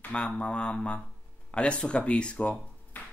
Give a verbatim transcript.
Mamma, mamma. Adesso capisco.